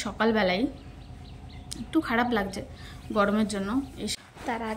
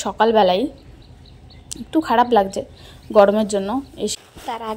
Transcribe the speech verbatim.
সকালবেলায় একটু খারাপ লাগছে গরমের জন্য। তার